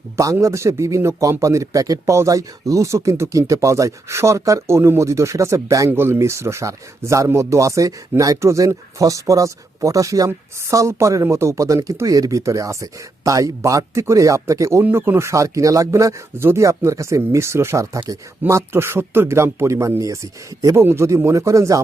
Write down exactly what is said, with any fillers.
বাংলাদেশে বিভিন্ন কোম্পানির প্যাকেট পাওয়া যায়, লুচো কিন্তু কিনতে পাওয়া যায় সরকার অনুমোদিত, সেটা হচ্ছে বেঙ্গল মিশ্র সার, যার মধ্যে আছে নাইট্রোজেন, ফসফরাস, পটাশিয়াম, সালফারের মতো উপাদান কিন্তু এর ভিতরে আছে। তাই বাড়তি করে আপনাকে অন্য কোনো সার কিনা লাগবে না যদি আপনার কাছে মিশ্র সার থাকে। মাত্র সত্তর গ্রাম পরিমাণ নিয়েছি, এবং যদি মনে করেন যে